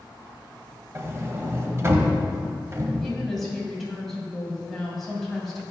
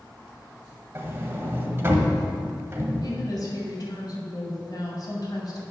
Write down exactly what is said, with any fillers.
Even as he returns with golden found, sometimes to